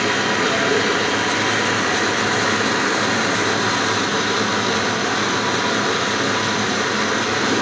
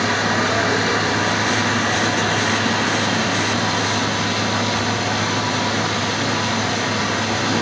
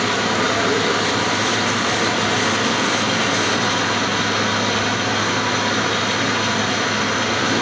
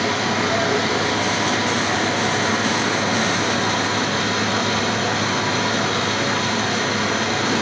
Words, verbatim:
(no speech)